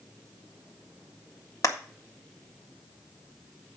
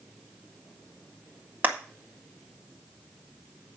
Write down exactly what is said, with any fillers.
(no speech)